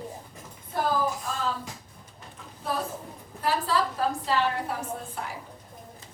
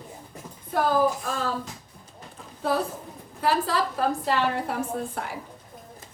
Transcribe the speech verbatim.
So um, those thumbs up, thumbs down, or thumbs to the side.